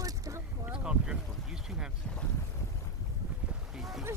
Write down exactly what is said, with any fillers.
It's called driftwood. Use two hands.